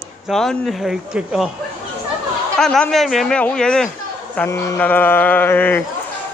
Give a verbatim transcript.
真係極哦！啊，諗咩咩咩好嘢咧？真係〜